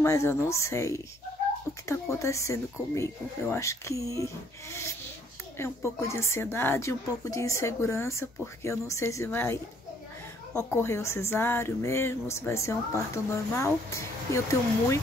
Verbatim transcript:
Mas eu não sei o que tá acontecendo comigo. Eu acho que é um pouco de ansiedade, um pouco de insegurança, porque eu não sei se vai ocorrer o cesáreo mesmo, se vai ser um parto normal. E eu tenho muito